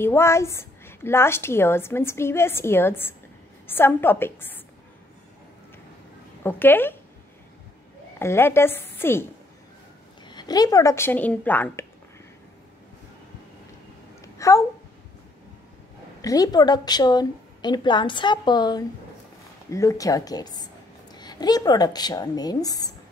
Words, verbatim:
revise last year's means previous year's some topics. Okay, let us see. Reproduction in plant. How reproduction in plants happen? Look here kids. Reproduction means